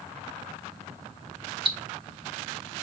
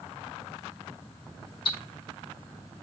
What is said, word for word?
(no speech)